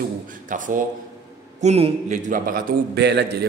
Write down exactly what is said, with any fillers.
K'a fɔ kunu les durabagato bɛɛ lajɛlen